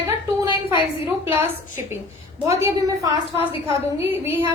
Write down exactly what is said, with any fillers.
To nine five zero plus shipping. बहुत ही अभी मैं फास्ट फास्ट दिखा दूंगी। We have